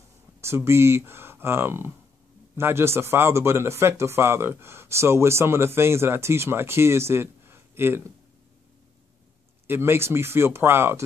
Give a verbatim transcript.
to be um, not just a father, but an effective father. So with some of the things that I teach my kids, it it it makes me feel proud to